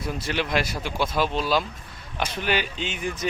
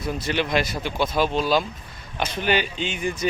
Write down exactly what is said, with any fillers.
একজন জেলে ভাইয়ের সাথে কথাও বললাম। আসলে এই যে যে